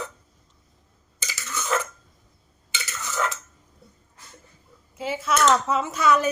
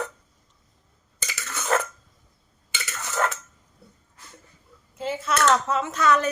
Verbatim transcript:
โอเคค่ะพร้อมทานเลย